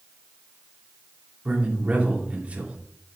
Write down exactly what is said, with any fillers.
Women revel in filth.